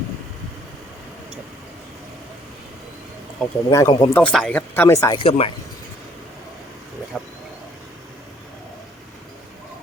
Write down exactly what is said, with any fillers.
ของผมงานของผมต้องใส่ครับถ้าไม่ใส่เคลือบใหม่นะครับ